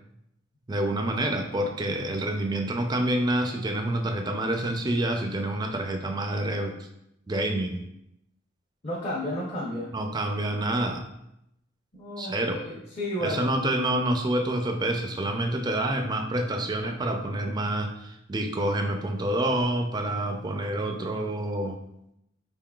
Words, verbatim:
De alguna manera, porque el rendimiento no cambia en nada si tienes una tarjeta madre sencilla, si tienes una tarjeta madre gaming. No cambia, no cambia. No cambia nada. Ok, Cero. sí, Eso bueno. no te no, no sube tus F P S, solamente te da es más prestaciones para poner más discos M punto dos, para poner otro.